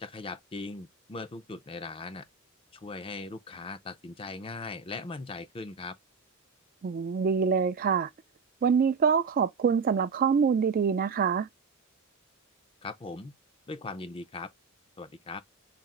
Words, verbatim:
จะขยับจริงเมื่อทุกจุดในร้านน่ะช่วยให้ลูกค้าตัดสินใจง่ายและมั่นใจขึ้นครับอืมดีเลยค่ะวันนี้ก็ขอบคุณสำหรับข้อมูลดีๆนะคะครับผมด้วยความยินดีครับสวัสดีครับ